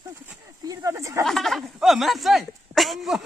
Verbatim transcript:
पिर गर्न चाहन्छ ओ माछ है